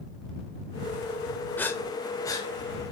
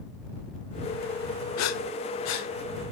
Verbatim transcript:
(no speech)